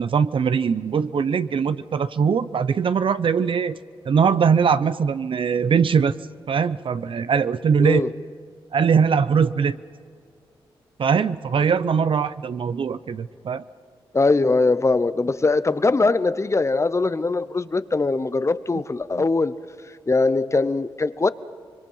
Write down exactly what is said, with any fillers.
نظام تمرين بوش بول ليج لمده ثلاث شهور، بعد كده مره واحده يقول لي ايه النهارده هنلعب مثلا آه، بنش بس، فاهم؟ فقلت له ليه؟ مم. قال لي هنلعب بروس بليت، فاهم؟ فغيرنا مره واحده الموضوع كده، فاهم؟ ايوه ايوه فاهمك. طب بس طب جاب معاك النتيجه؟ يعني عايز اقول لك ان انا البروس بليت انا لما جربته في الاول يعني كان كان كويس